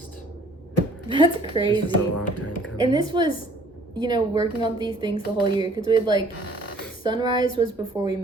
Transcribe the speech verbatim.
That's crazy. This was a long time coming. And this was, you know, working on these things the whole year because we had like sunrise was before we